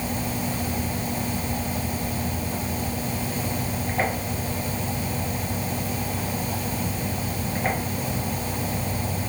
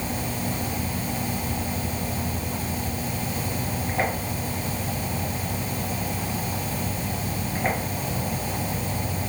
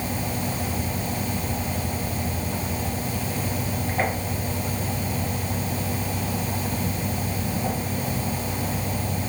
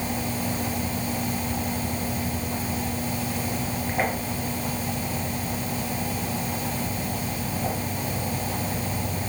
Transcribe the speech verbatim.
(no speech)